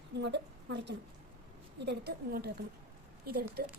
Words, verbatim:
ഇങ്ങോട്ട് മറിക്കണം. ഇതെടുത്ത് ഇങ്ങോട്ട് വെക്കണം. ഇതെടുത്ത്